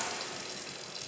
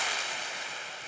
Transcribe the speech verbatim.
(no speech)